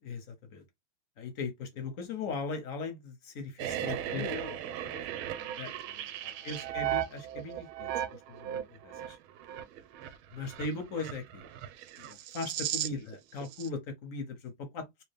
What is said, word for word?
Exatamente. Aí tem depois tem uma coisa boa, além além de ser difícil de aprender, eh, penso que é mim acho que é mim e todos gostam de aprender dessas. Mas tem uma coisa, é que faz-te a comida, calcula-te a comida, por exemplo, para quatro